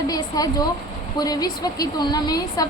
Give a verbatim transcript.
देश है जो पूरे विश्व की तुलना में सब